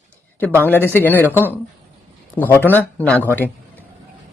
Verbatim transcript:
যে বাংলাদেশে যেন এরকম ঘটনা না ঘটে।